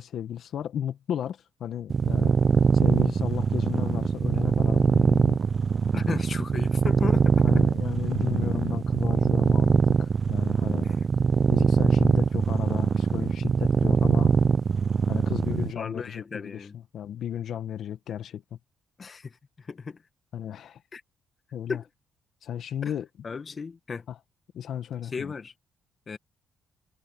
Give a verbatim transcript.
sevgilisi var. Mutlular. Hani yani sevgilisi Allah gecinden varsa ölene kadar mutlu. Çok ayıp. Hani yani bilmiyorum ben kız aşığım artık. Yani hani fiziksel şiddet yok arada. Psikolojik şiddet de yok ama hani kız bir gün can Varlığı verecek yeter bir yani. gidişine. Yani bir gün can verecek gerçekten. Hani öyle. Sen şimdi Abi şey, heh, ha, sen söyle. Şey var.